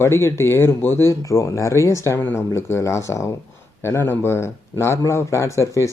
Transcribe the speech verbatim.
படிக்கட்டு ஏறும்போது ரொ நிறைய ஸ்டாமினா நம்மளுக்கு லாஸ் ஆகும். ஏன்னா நம்ம நார்மலாக ஃப்ளாட் சர்ஃபேஸ்